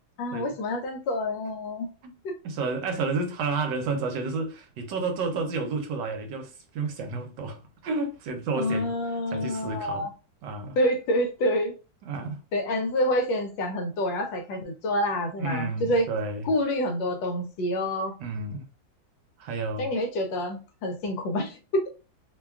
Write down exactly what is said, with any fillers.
啊，为什对，么要这样做呢？所以爱神人是他他人生哲学，就是你做着做着就有路出来了，你就不用想那么多，先做先才去思考啊，啊对对对啊对，安是会先想很多，然后才开始做啦，是吗？就是嗯，会对，顾虑很多东西哦。嗯，还有。这样你会觉得很辛苦吗？